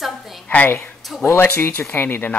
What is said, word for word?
something. Hey, we'll let you eat your candy tonight.